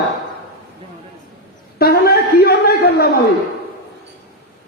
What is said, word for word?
তাহলে কি অন্যায় করলাম আমি?